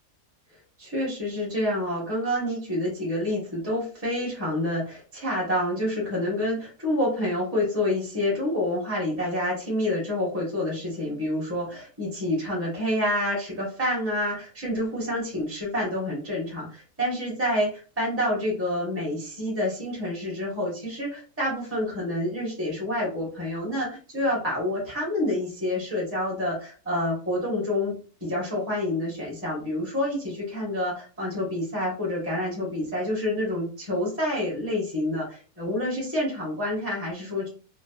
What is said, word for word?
确实是这样啊，刚刚你举的几个例子都非常的恰当，就是可能跟中国朋友会做一些中国文化里大家亲密了之后会做的事情，比如说一起唱个 K 呀，吃个饭啊，甚至互相请吃饭都很正常。但是在搬到这个美西的新城市之后，其实大部分可能认识的也是外国朋友，那就要把握他们的一些社交的呃活动中比较受欢迎的选项，比如说一起去看个棒球比赛或者橄榄球比赛，就是那种球赛类型的，呃无论是现场观看还是说